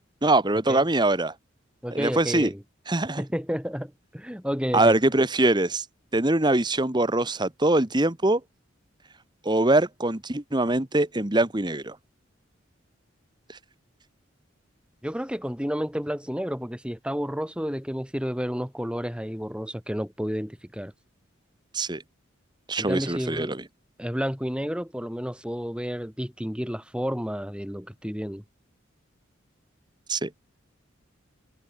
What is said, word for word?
No, pero me Ok, toca a mí ahora. ok, ok. Después sí. Ok, A ver, ok. ¿qué prefieres? ¿Tener una visión borrosa todo el tiempo o ver continuamente en blanco y negro? Yo creo que continuamente en blanco y negro, porque si está borroso, ¿de qué me sirve ver unos colores ahí borrosos que no puedo identificar? Sí, En yo cambio, hubiese si preferido lo mismo. es blanco y negro, por lo menos puedo ver, distinguir la forma de lo que estoy viendo. Sí.